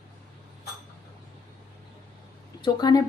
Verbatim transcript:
ચોખાને